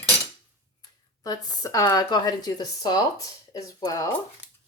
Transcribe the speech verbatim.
Let's uh, go ahead and do the salt as well.